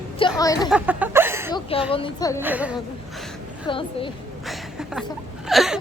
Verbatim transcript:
Aynen. Yok ya bana İtalyan aramadım. Fransa'yı.